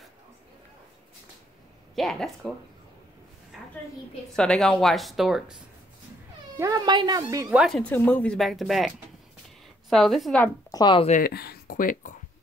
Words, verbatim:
Yeah, that's cool. After he picks so they gonna watch Storks. Y'all might not be watching two movies back to back. So this is our closet. Quick